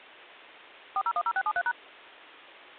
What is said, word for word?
(no speech)